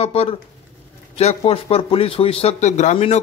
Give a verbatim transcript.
पर check post पर police हुई सख्त, ग्रामीणों